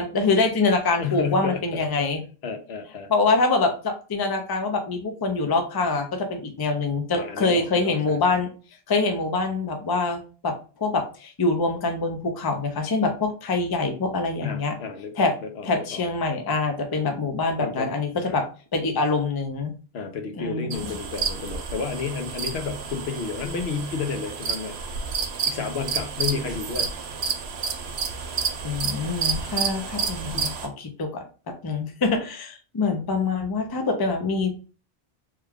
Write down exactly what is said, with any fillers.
คือได้จินตนาการถูกว่ามันเป็นยังไงเพราะว่าถ้าแบบจินตนาการว่าแบบมีผู้คนอยู่รอบข้างก็จะเป็นอีกแนวนึงจะเคยเคยเห็นหมู่บ้านเคยเห็นหมู่บ้านแบบว่าแบบพวกแบบอยู่รวมกันบนภูเขาไหมคะเช่นแบบพวกไทยใหญ่พวกอะไรอย่างเงี้ยแถบแถบเชียงใหม่อ่าจะเป็นแบบหมู่บ้านแบบนั้นอันนี้ก็จะแบบเป็นอีกอารมณ์นึงอ่าเป็นอีกฟีลลิ่งนึงเป็นแบบนึงแต่ว่าอันนี้อันนี้ถ้าแบบคุณไปอยู่อย่างนั้นไม่มีอินเทอร์เน็ตเลยจะทำไงอีกสามวันกลับไม่มีใครอยู่ด้วยอืมถ้าถ้าเป็นขอคิดดูก่อนแป๊บนึงเหมือนประมาณว่าถ้าเกิดเป็นแบบมี